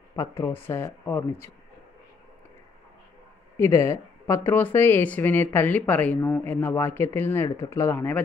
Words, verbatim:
പത്രോസ് ഓർമ്മിച്ചു. ഇത് പത്രോസ് യേശുവിനെ തള്ളിപ്പറയുന്നു എന്ന വാക്യത്തിൽ നിന്ന് എടുത്തിട്ടുള്ളതാണ്.